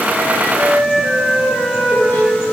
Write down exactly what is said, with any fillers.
(no speech)